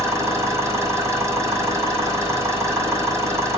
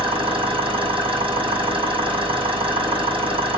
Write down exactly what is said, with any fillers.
(no speech)